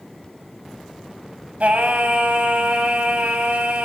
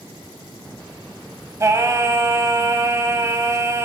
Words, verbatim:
Ah!